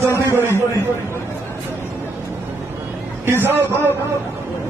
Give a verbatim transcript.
जल्दी बड़ी कि साहब